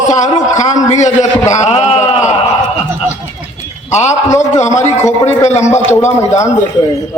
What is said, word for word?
शाहरुख खान भी अजय प्रधान बन जाता। आप लोग जो हमारी खोपड़ी पे लंबा चौड़ा मैदान देख रहे हैं